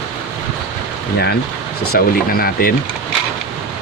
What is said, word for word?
Yan, sasauli na natin.